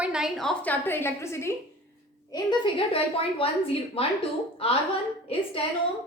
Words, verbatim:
nine of chapter electricity. In the figure twelve point one zero one two, R one is ten ohm,